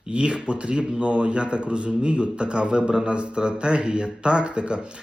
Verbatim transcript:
Їх потрібно, я так розумію, така вибрана стратегія, тактика